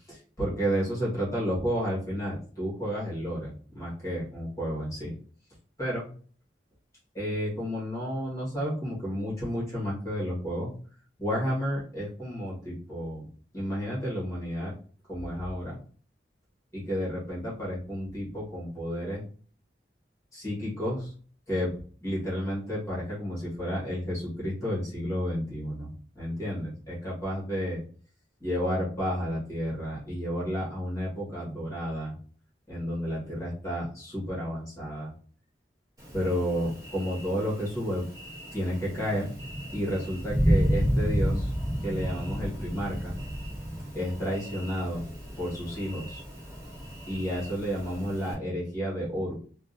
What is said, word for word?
porque de eso se tratan los juegos al final. Tú juegas el lore más que un juego en sí. Pero eh, como no, no sabes como que mucho, mucho más que de los juegos, Warhammer es como tipo, imagínate la humanidad como es ahora y que de repente aparezca un tipo con poderes psíquicos que literalmente parezca como si fuera el Jesucristo del siglo veintiuno, ¿entiendes? Es capaz de llevar paz a la tierra y llevarla a una época dorada en donde la tierra está súper avanzada, pero como todo lo que sube tiene que caer y resulta que este dios que le llamamos el primarca es traicionado por sus hijos y a eso le llamamos la herejía de Horus.